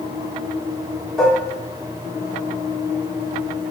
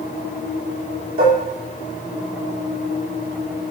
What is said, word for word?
(no speech)